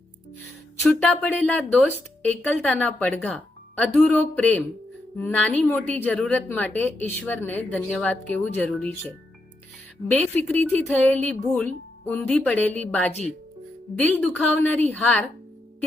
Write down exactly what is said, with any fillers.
છૂટા પડેલા દોસ્ત, એકલતાના પડઘા, અધૂરો પ્રેમ, નાની મોટી જરૂરત માટે ઈશ્વરને ધન્યવાદ કહેવું જરૂરી છે. બેફિકરીથી થયેલી ભૂલ, ઊંધી પડેલી બાજી, દિલ દુખાવનારી હાર